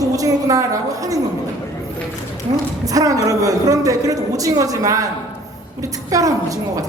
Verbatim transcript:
오징어구나라고 하는 겁니다. 응? 사랑하는 여러분, 그런데 그래도 오징어지만 우리 특별한 오징어가